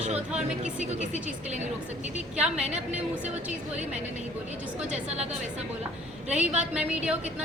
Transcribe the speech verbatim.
Show था और मैं किसी को किसी चीज़ के लिए नहीं रोक सकती थी। क्या मैंने अपने मुंह से वो चीज़ बोली? मैंने नहीं बोली। जिसको जैसा लगा वैसा बोला। रही बात मैं मीडिया को कितना